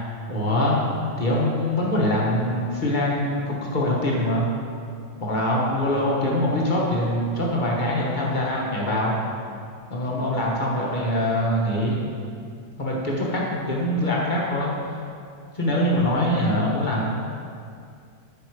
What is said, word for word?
Ủa, thì ông vẫn có thể làm freelance công, công nghệ thông tin được mà. Hoặc là ông lâu lâu ông kiếm một cái job thì job là vài tháng thì ông tham gia nhảy vào. Ông, ông, ông làm xong rồi ông lại ờ, nghỉ. Ông lại kiếm job khác, kiếm dự án khác thôi. Chứ nếu như mà nói hả, muốn làm